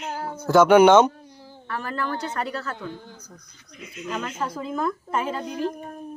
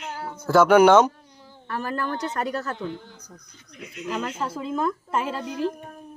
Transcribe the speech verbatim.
আচ্ছা, আপনার নাম? আমার নাম হচ্ছে সারিকা খাতুন। আমার শাশুড়ি মা তাহেরা বিবি।